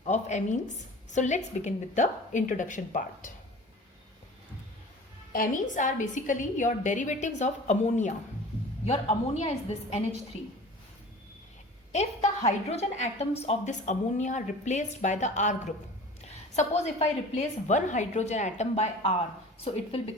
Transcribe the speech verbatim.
of amines. So let's begin with the introduction part. Amines are basically your derivatives of ammonia. Your ammonia is this N H three. If the hydrogen atoms of this ammonia are replaced by the R group, suppose if I replace one hydrogen atom by R, so it will become